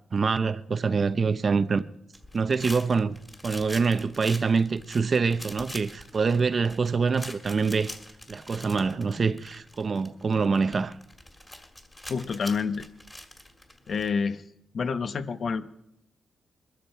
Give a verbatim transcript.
malas, cosas negativas que se han implementado. No sé si vos con, con el gobierno de tu país también te sucede esto, ¿no? Que podés ver las cosas buenas, pero también ves las cosas malas. No sé cómo, cómo lo manejás. Uh, totalmente. Eh, bueno, no sé, con, con el,